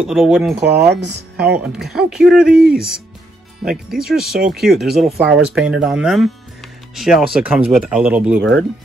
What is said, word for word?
Little wooden clogs. How how cute are these? Like, these are so cute. There's little flowers painted on them. She also comes with a little bluebird.